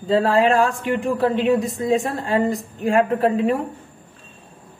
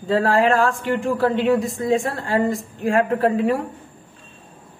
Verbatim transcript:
Then I had asked you to continue this lesson and you have to continue.